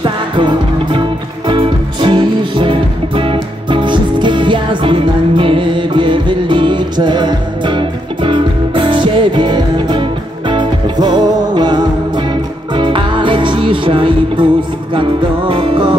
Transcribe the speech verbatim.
taką ciszę, wszystkie gwiazdy na niebie wyliczę. Ciebie wołam, ale cisza i pustka dookoła.